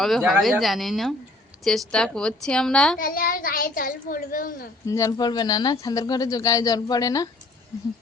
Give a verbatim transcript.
কবে হবে জানি না, চেষ্টা করছি আমরা। জল পড়বে না? না ছাদের ঘরে গায়ে জল পড়ে না।